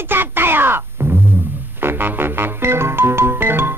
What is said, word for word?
ちゃったよ。